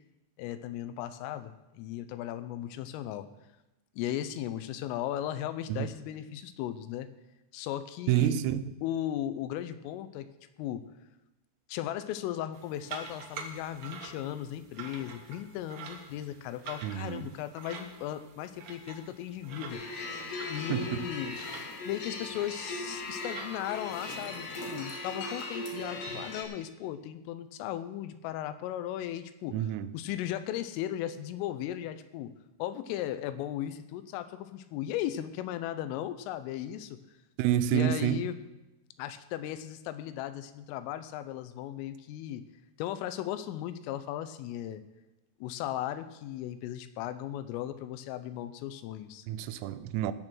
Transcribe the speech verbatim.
é, também ano passado, e eu trabalhava numa multinacional. E aí, assim, a multinacional, ela realmente dá esses benefícios todos, né? Só Sim, que sim. o, o grande ponto é que, tipo, tinha várias pessoas lá que eu conversava que elas estavam já há vinte anos na empresa, trinta anos na empresa, cara. Eu falava, caramba, o cara tá mais, mais tempo na empresa que eu tenho de vida. E meio que as pessoas estagnaram lá, sabe? Tipo, estavam contentes já, tipo, ah, não, mas, pô, eu tenho plano de saúde, parará, pororó, e aí, tipo, Uhum. os filhos já cresceram, já se desenvolveram, já, tipo, óbvio que é, é bom isso e tudo, sabe? Só que eu fui, tipo, e aí, você não quer mais nada não, sabe? É isso. Sim, E sim, sim. aí, acho que também essas estabilidades, assim, no trabalho, sabe? Elas vão meio que... Tem uma frase que eu gosto muito, que ela fala assim, é... O salário que a empresa te paga é uma droga pra você abrir mão dos seus sonhos. Isso só. Não.